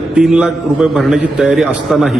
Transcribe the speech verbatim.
तीन लाख रुपये भरण्याची तयारी असतानाही